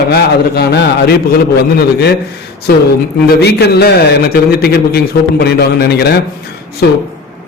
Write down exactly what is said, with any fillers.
அதற்கான அறிவிப்புகள் இப்போ வந்துன்னு இருக்கு. ஸோ இந்த வீக்கெண்டில் எனக்கு தெரிஞ்சு டிக்கெட் புக்கிங்ஸ் ஓப்பன் பண்ணிடுவாங்கன்னு நினைக்கிறேன். ஸோ